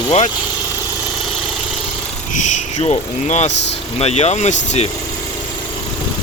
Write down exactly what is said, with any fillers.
що у нас в наявності